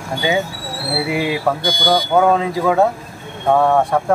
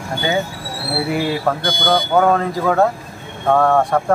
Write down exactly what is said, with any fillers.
అంటే ఇది పంతొమ్మిది పూర్వం నుంచి కూడా సప్త